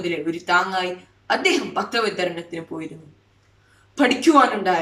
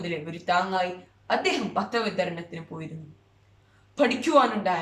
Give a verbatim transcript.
ഒരു താങ്ങായി അദ്ദേഹം പത്രവിതരണത്തിന് പോയിരുന്നു. പഠിക്കുവാനുണ്ടായ